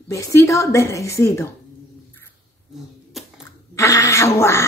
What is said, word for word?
Besito de reisito. ¡Agua!